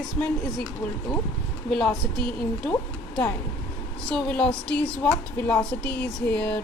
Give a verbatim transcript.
displacement is equal to velocity into time. So velocity is what? Velocity is here